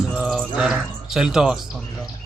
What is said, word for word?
జర చలితో వస్తుంది.